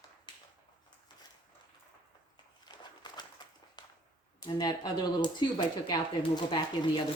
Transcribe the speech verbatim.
And that other little tube I took out then will go back in the other